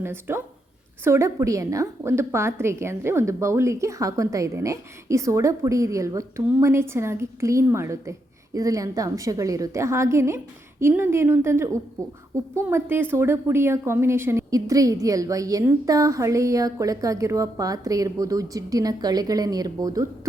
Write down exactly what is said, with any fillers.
ನಷ್ಟು ಸೋಡಾ ಪುಡಿಯನ್ನು ಒಂದು ಪಾತ್ರೆಗೆ ಅಂದರೆ ಒಂದು ಬೌಲಿಗೆ ಹಾಕೊತಾ ಇದ್ದೇನೆ. ಈ ಸೋಡಾ ಪುಡಿ ಇದೆಯಲ್ವ ತುಂಬಾ ಚೆನ್ನಾಗಿ ಕ್ಲೀನ್ ಮಾಡುತ್ತೆ, ಇದರಲ್ಲಿ ಅಂಥ ಅಂಶಗಳಿರುತ್ತೆ. ಹಾಗೆಯೇ ಇನ್ನೊಂದೇನು ಅಂತಂದರೆ ಉಪ್ಪು ಉಪ್ಪು ಮತ್ತು ಸೋಡಾ ಪುಡಿಯ ಕಾಂಬಿನೇಷನ್ ಇದ್ದರೆ ಇದೆಯಲ್ವ ಎಂಥ ಹಳೆಯ ಕೊಳಕಾಗಿರುವ ಪಾತ್ರೆ ಇರ್ಬೋದು, ಜಿಡ್ಡಿನ ಕಳೆಗಳೇನಿರ್ಬೋದು